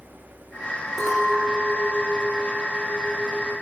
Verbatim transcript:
(no speech)